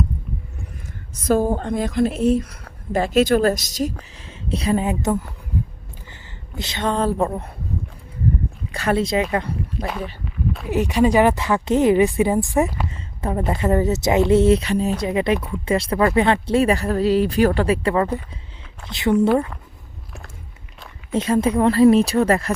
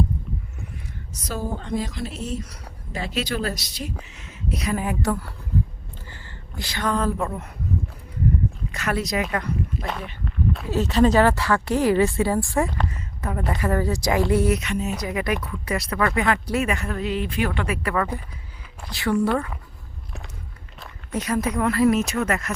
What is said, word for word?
So আমি এখন এই ব্যাকে চলে আসছি। এখানে একদম বিশাল বড় খালি জায়গা বাইরে। এখানে যারা থাকে রেসিডেন্সে তারা দেখা যাবে যে চাইলেই এখানে জায়গাটায় ঘুরতে আসতে পারবে, হাঁটলেই দেখা যাবে যে এই ভিউটা দেখতে পারবে, কি সুন্দর। এখান থেকে মনে হয় নিচেও দেখা